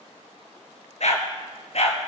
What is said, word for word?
(no speech)